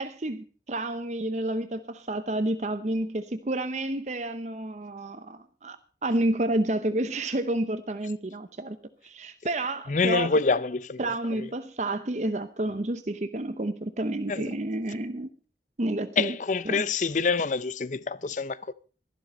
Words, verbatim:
diversi traumi nella vita passata di Tubman che sicuramente hanno, hanno incoraggiato questi suoi comportamenti, no, certo. Però, Noi però non vogliamo difendere traumi passati, esatto, non giustificano comportamenti esatto. negativi. È comprensibile, non è giustificato, siamo d'accordo.